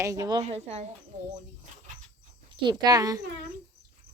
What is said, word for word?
ไอ้อยู่บ่ใช่กีบก้าฮะ